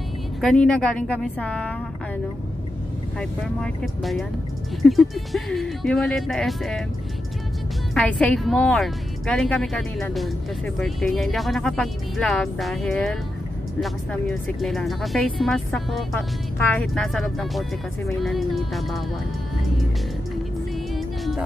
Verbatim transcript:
Kanina galing kami sa ano, hypermarket ba yan? Yung maliit na S M. Ay, Save More. Galing kami kanina doon kasi birthday niya. Hindi ako nakapag-vlog dahil lakas na music nila. Naka-face mask ako kahit nasa loob ng kotse kasi may naninita, bawal. Ito.